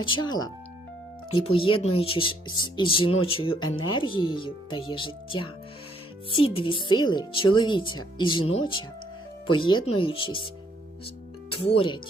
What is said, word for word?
начала і, поєднуючись із жіночою енергією, дає життя. Ці дві сили, чоловіча і жіноча, поєднуючись, творять